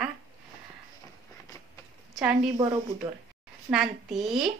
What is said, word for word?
Ah, Candi Borobudur. Nanti